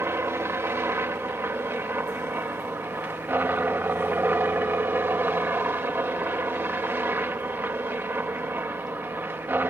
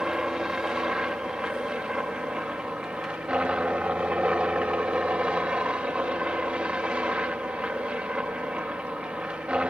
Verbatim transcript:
(no speech)